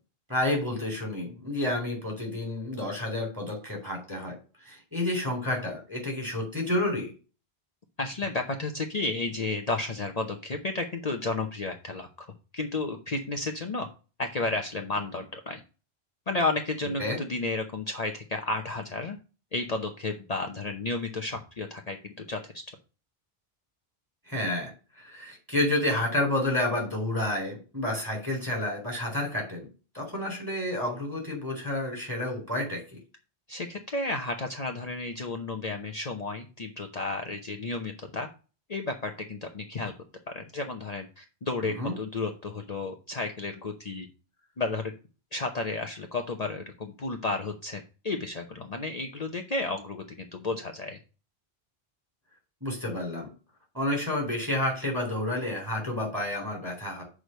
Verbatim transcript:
প্রায়ই বলতে শুনি যে আমি প্রতিদিন দশ হাজার পদক্ষেপ হাঁটতে হয়। এই যে সংখ্যাটা, এটা কি সত্যি জরুরি? আসলে ব্যাপারটা হচ্ছে কি এই যে দশ হাজার পদক্ষেপ এটা কিন্তু জনপ্রিয় একটা লক্ষ্য। কিন্তু ফিটনেসের জন্য একেবারে আসলে মানদণ্ড নয়। মানে অনেকের জন্য ওকে। কিন্তু দিনে এরকম ছয় থেকে আট হাজার এই পদক্ষেপ বা ধরেন নিয়মিত সক্রিয় থাকাই কিন্তু যথেষ্ট। হ্যাঁ, কেউ যদি হাঁটার বদলে আবার দৌড়ায় বা সাইকেল চালায় বা সাঁতার কাটেন, তখন আসলে অগ্রগতি বোঝার সেরা উপায়টা কি? সেক্ষেত্রে হাঁটা ছাড়া ধরেন এই যে অন্য ব্যায়ামের সময়, তীব্রতা আর এই যে নিয়মিততা এই ব্যাপারটা কিন্তু আপনি খেয়াল করতে পারেন। যেমন ধরেন দৌড়ে হুম। কত দূরত্ব হলো, সাইকেলের গতি বা ধরেন সাঁতারে আসলে কতবার এরকম পুল পার হচ্ছেন, এই বিষয়গুলো। মানে এইগুলো দেখে অগ্রগতি কিন্তু বোঝা যায়। বুঝতে পারলাম। অনেক সময় বেশি হাঁটলে বা দৌড়ালে হাঁটু বা পায়ে আমার ব্যথা হয়।